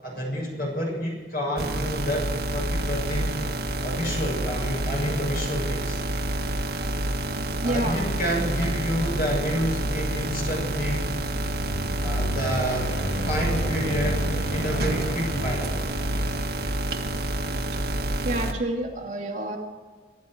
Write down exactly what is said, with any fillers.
and the newspaper it can't do that particularly uh, visual I mean, I mean the visual things. And Yeah. it can give you the news in instantly uh, the time period in a very quick manner. Yeah, actually, uh, yeah,